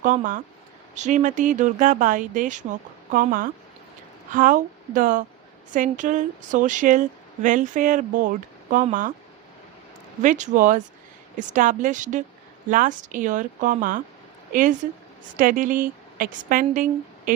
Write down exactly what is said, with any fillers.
comma, Srimati Durgabai Deshmukh, comma, how the Central Social Welfare Board, comma, which was established last year, comma, is steadily expanding